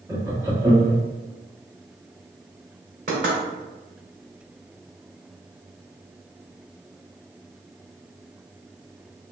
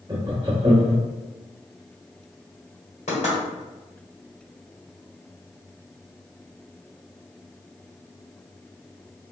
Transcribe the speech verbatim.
(no speech)